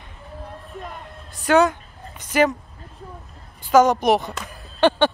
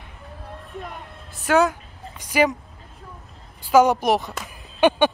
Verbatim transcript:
Все, всем стало плохо.